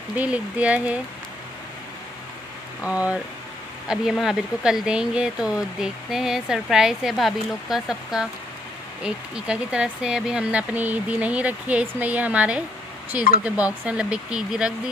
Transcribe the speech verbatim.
भी लिख दिया है और अब ये महावीर को कल देंगे। तो देखते हैं, सरप्राइज़ है भाभी लोग का सबका, एक ईका की तरफ से। अभी हमने अपनी ईदी नहीं रखी है इसमें, ये हमारे चीज़ों के बॉक्स हैं, लब्बिक की ईदी रख दी।